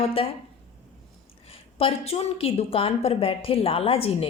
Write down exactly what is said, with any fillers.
होता है। परचून की दुकान पर बैठे लाला जी ने